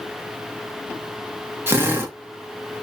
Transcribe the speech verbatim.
(no speech)